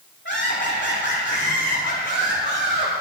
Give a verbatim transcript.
(no speech)